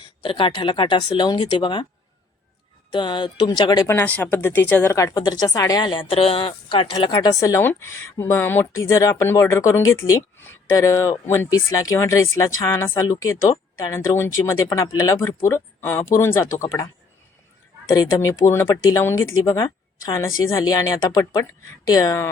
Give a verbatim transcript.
तर काठाला काठ असं लावून घेते बघा. तर तुमच्याकडे पण अशा पद्धतीच्या जर काठपदरच्या साड्या आल्या तर काठाला काठ असं लावून मोठी जर आपण बॉर्डर करून घेतली तर वन पीसला किंवा ड्रेसला छान असा लुक येतो. त्यानंतर उंचीमध्ये पण आपल्याला भरपूर पुरून जातो कपडा. तर इथं मी पूर्ण पट्टी लावून घेतली बघा, छान अशी झाली. आणि आता पटपट